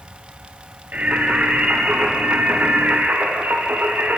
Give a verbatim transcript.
(no speech)